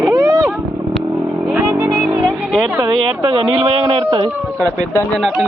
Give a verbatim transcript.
ఏడుతుంది ఏడుతుంది నీళ్ళు వేయగానే ఏడుతుంది ఇక్కడ పెద్ద అంజన్ అట్లా